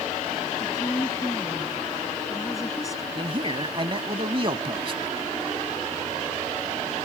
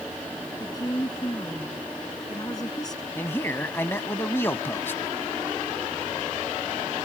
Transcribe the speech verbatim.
And here, I met with a real post.